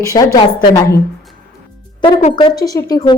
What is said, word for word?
पेक्षा जास्त नाही. तर कुकरची शिट्टी होऊ